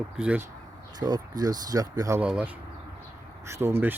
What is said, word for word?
Çok güzel, çok güzel sıcak bir hava var. Üçte on beş